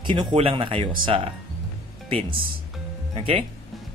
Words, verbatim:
kinukulang na kayo sa pins. Okay?